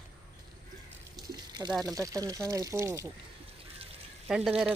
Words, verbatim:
സാധാരണ പെട്ടെന്ന് സംഗതി പോകും. രണ്ട് നേരം